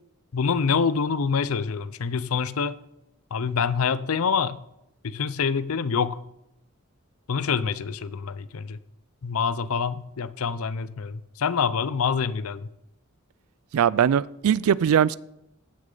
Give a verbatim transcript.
bunun ne olduğunu bulmaya çalışırdım. Çünkü sonuçta abi ben hayattayım ama bütün sevdiklerim yok. Bunu çözmeye çalışırdım ben ilk önce. Mağaza falan yapacağımı zannetmiyorum. Sen ne yapardın? Mağazaya mı giderdin? Ya ben o ilk yapacağım